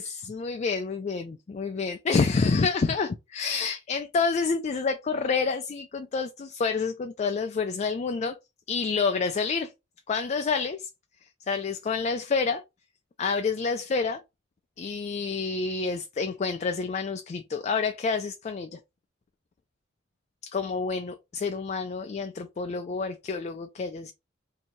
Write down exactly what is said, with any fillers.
Muy bien, muy bien, muy bien. Entonces empiezas a correr así con todas tus fuerzas, con toda la fuerza del mundo y logras salir. Cuando sales, sales con la esfera, abres la esfera y es- encuentras el manuscrito. Ahora, ¿qué haces con ella? Como bueno ser humano y antropólogo o arqueólogo que hayas.